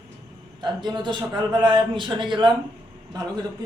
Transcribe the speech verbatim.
তার জন্য তো সকালবেলা মিশনে গেলাম, ভালো করে